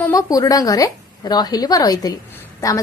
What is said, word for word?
मो पुरुड़ा घरे रही रही